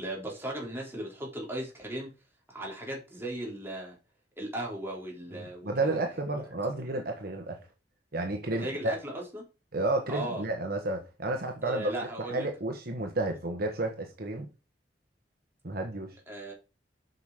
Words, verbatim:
باستغرب الناس اللي بتحط الآيس كريم على حاجات زي ال القهوة وال ما ده وال للاكل برضه، انا قصدي غير الاكل غير الاكل يعني كريم غير لا. الأكل أصلا؟ اه كريم آه لا مثلا، يعني انا ساعات فعلا آه، ببقى لا لسه هقول حالق لك. وشي ملتهب، فقوم جايب شويه ايس كريم مهدي وشي. آه